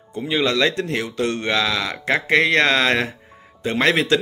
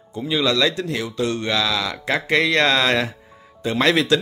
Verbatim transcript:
cũng như là lấy tín hiệu từ uh, các cái uh, từ máy vi tính